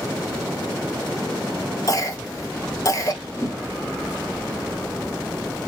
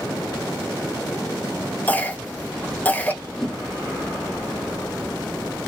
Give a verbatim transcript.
(no speech)